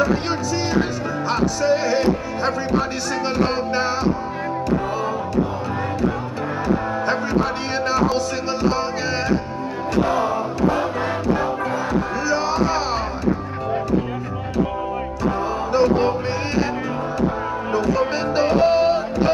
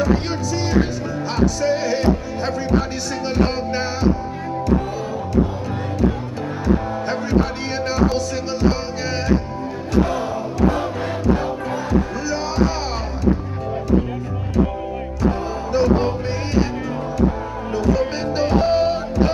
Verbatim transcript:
You tears, I say, everybody sing along now. Everybody in the house sing along, yeah. Lord, no woman, no woman, no.